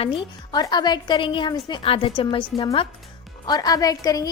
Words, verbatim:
पानी और अब ऐड करेंगे हम इसमें आधा चम्मच नमक और अब ऐड करेंगे